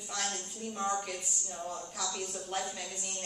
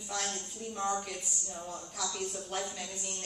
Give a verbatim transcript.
find in flea markets, you know, uh, copies of Life magazine